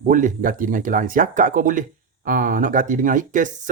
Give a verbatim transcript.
boleh ganti dengan ikan lain. Siakak kau boleh. Ah, nak ganti dengan ikan